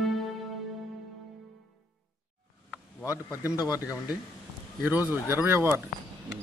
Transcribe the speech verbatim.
ward పద్దెనిమిదవ వార్డుగా ఉండి ఈరోజు ఇరవై వార్డు